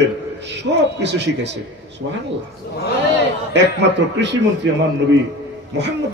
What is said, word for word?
সব কিছু শিখাইছে। সুবহানাল্লাহ। একমাত্র কৃষি মন্ত্রী আমার নবী মুহাম্মদ